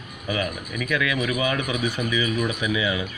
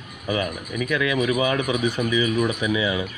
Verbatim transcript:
അതാണ്. എനിക്കറിയാം ഒരുപാട് പ്രതിസന്ധികളിലൂടെ തന്നെയാണ്